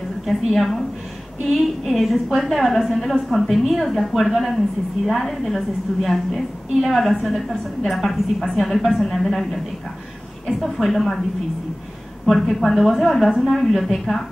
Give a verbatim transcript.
que hacíamos, y eh, después la evaluación de los contenidos de acuerdo a las necesidades de los estudiantes y la evaluación del de la participación del personal de la biblioteca. Esto fue lo más difícil, porque cuando vos evalúas una biblioteca